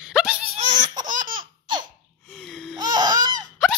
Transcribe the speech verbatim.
Hapis, hapis. Hapis.